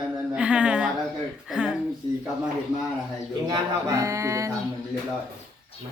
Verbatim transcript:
นั่นนะเพราะว่าเราก็ยังสีกลับมาเห็นมาอะไรอยู่ทีมงานเท่ากันกิจกรรมมันเรียบร้อย